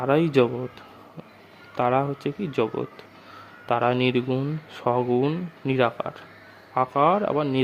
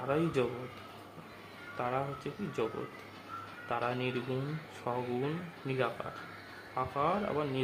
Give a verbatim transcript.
তারাই জগৎ। তারা হচ্ছে কি জগৎ। তারা নির্গুণ, সগুণ, নিরাকার। আকার আবার